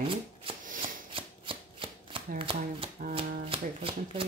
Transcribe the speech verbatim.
Okay. Clarifying uh, great person for you.